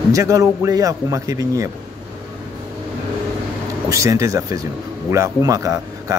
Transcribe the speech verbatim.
njagala oguleyo akuuma k'ebinyeebwa ku ssente zaffe zino gula akuuma ka